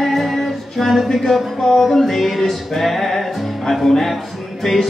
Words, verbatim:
Trying to pick up all the latest fads, iPhone apps and Facebook.